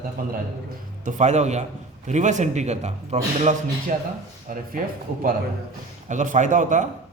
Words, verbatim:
पंद्रह हज़ार, तो फ़ायदा हो गया। तो रिवर्स एंट्री करता, प्रॉफिट एंड लॉस नीचे आता और एफ पी एफ ऊपर आता। अगर फ़ायदा होता